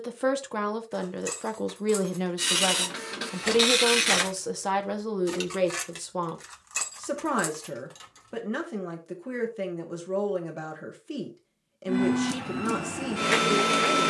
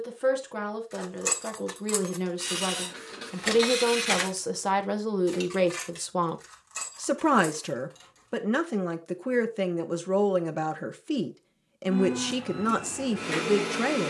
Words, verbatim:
The first growl of thunder that Freckles really had noticed the weather, and putting his own troubles aside resolutely, raced for the swamp. Surprised her, but nothing like the queer thing that was rolling about her feet, and which she could not see for a good train